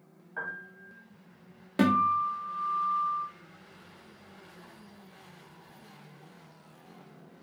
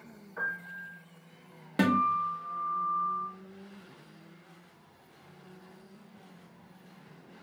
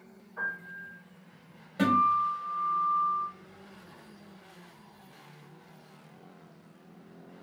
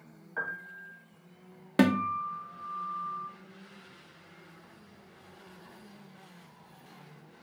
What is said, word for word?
(no speech)